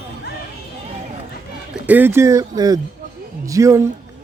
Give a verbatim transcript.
এই যে জীবন